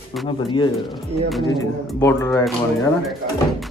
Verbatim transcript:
ਨਾ ਵਧੀਆ ਯਾਰ, ਇਹ ਬਾਰਡਰ ਰੈਕ ਬਣ ਗਿਆ ਨਾ।